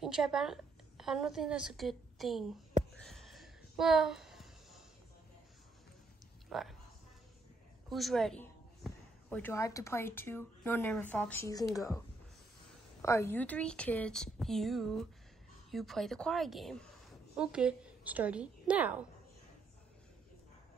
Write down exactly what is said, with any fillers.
in trap. I don't, I don't think that's a good thing. Well, alright. Who's ready? Wait, do I have to play it too? No, never, Fox. You can go. Alright, you three kids, you, you play the quiet game. Okay, starting now.